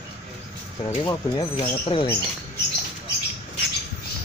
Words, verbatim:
Berarti mobilnya bisa ngetril ini.